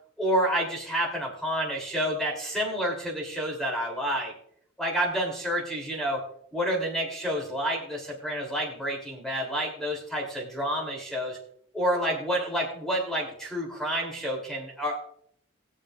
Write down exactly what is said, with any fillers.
or I just happen upon a show that's similar to the shows that I like. Like I've done searches, you know, what are the next shows like The Sopranos, like Breaking Bad, like those types of drama shows, or like what, like what, like true crime show can, uh,